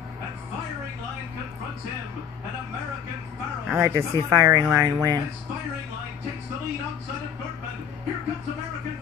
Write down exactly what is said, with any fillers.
I like to see Firing Line win.